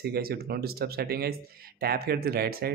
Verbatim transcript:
ठीक है, so do not disturb setting guys. Tap here the right side